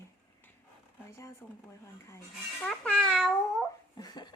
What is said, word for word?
ร้อยชาทรงโปรยพรใครคะมะพร้าว